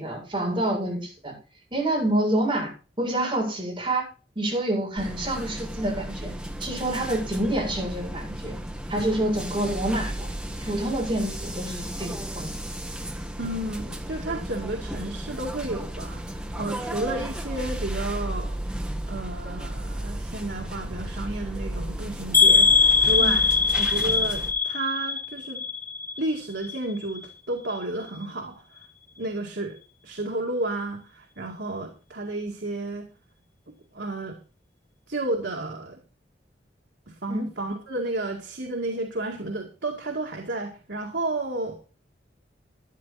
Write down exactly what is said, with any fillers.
的防盗问题的。诶，那罗罗马，我比较好奇，它你说有很上个世纪的感觉，是说它的景点是有这个感觉，还是说整个罗马的普通的建筑都是这种风格？嗯，就它整个城市都会有吧。呃，除了一些比较呃现代化、比较商业的那种步行街之外，我觉得它就是历史的建筑都保留得很好，那个石石头路啊，然后它的一些呃旧的房房子的那个砌的那些砖什么的都它都还在，然后